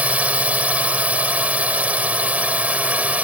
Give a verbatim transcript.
(no speech)